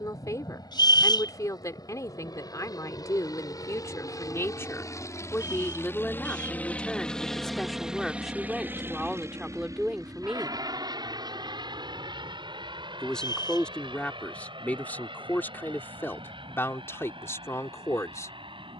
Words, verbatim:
favor, and would feel that anything that I might do in the future for nature would be little enough in return for the special work she went to all the trouble of doing for me. It was enclosed in wrappers made of some coarse kind of felt, bound tight with strong cords.